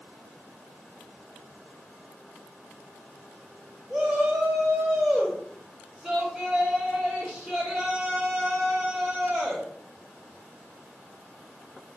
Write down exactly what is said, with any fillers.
(no speech)